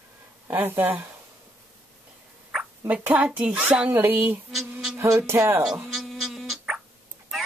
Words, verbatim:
at the Makati Shangli Hotel.